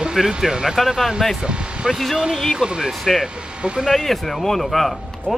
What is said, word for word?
乗ってるっていうのはなかなかないですよ。これ非常にいいことでして、僕なりにですね思うのが、同